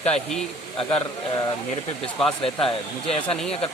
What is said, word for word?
का ही अगर आ, मेरे पे विश्वास रहता है, मुझे ऐसा नहीं है अगर